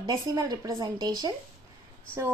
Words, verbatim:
decimal representation. So